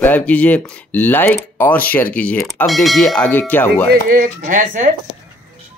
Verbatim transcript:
Subscribe कीजिए, like और share कीजिए। अब देखिए आगे क्या हुआ। ये एक भैंस है